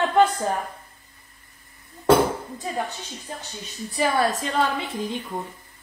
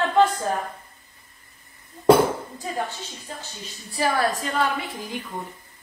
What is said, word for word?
pas ça. انت داكشي شي تقشيش انت صغار ميك اللي يكون